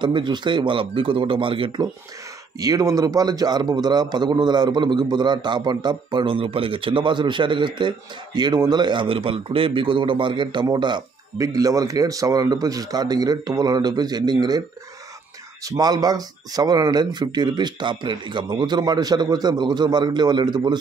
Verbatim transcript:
మొత్తం మీద చూస్తే వాళ్ళ బి కొత్తకోట మార్కెట్లో ఏడు వందల రూపాయల నుంచి ఆరంభపు ధర, పదకొండు వందల యాభై రూపాయలు ముగింపు ధర, టాప్ అండ్ టాప్ పన్నెండు వందల రూపాయలు. ఇక చిన్న బాసుల విషయానికి వస్తే ఏడు వందల యాభై రూపాయలు. Today B Kothakota market tomato big level rate seven hundred rupees starting rate, twelve hundred rupees ending rate. Small box seven hundred and fifty rupees top rate. ఇక ములకచూరు మార్కెట్ విషయానికి వస్తే ములకచూరు మార్కెట్లో వాళ్ళు ఎడుతు